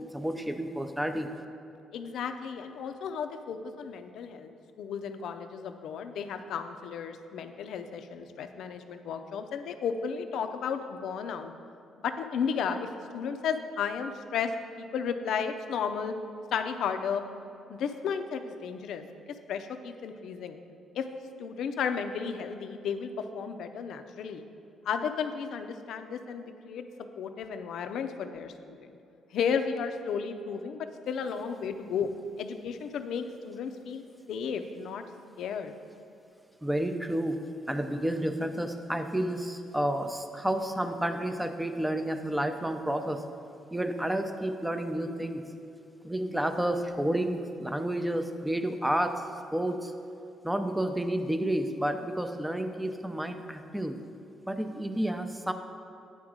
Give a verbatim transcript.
It's about shaping personality. Exactly, and also how they focus on mental health. Schools and colleges abroad, they have counselors, mental health sessions, stress management workshops, and they openly talk about burnout. But in India, if a student says, I am stressed, people reply, it's normal, study harder. This mindset is dangerous because pressure keeps increasing. If students are mentally healthy, they will perform better naturally. Other countries understand this and they create supportive environments for their students. Here we are slowly improving, but still a long way to go. Education should make students feel safe, not scared. Very true. And the biggest difference is, I feel, is uh, s- how some countries are treat learning as a lifelong process. Even adults keep learning new things. Cooking classes, coding, languages, creative arts, sports. Not because they need degrees, but because learning keeps the mind active. But in India, some